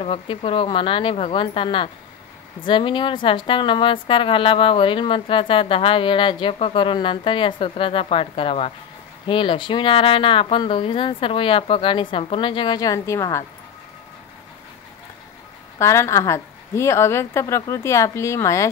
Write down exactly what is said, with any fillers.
भक्तिपूर्वक मनाने भगवंतांना जमिनीवर साष्टांग नमस्कार घालावा। वरील मंत्राचा दहा वेळा जप करून नंतर या स्तोत्राचा पाठ करावा। हे लक्ष्मीनारायण, आपण दोघीजण सर्व व्यापक आणि संपूर्ण जगाचे अंतिम आहात, कारण आहात। ही अव्यक्त प्रकृती आपली माया